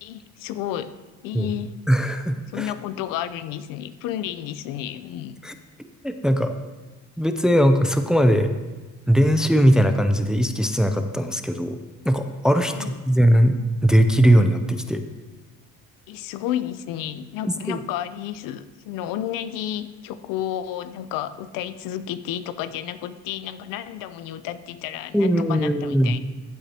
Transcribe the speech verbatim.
え、すごい。えうん。ー、そんなことがあるんですね。訓練ですね。なんか、別になんかそこまで練習みたいな感じで意識してなかったんですけど、なんかある日突然できるようになってきて。え、すごいですね。なんか、なんかあれです。その同じ曲をなんか歌い続けてとかじゃなくて、なんかランダムに歌ってたらうなんとかなったみたいん。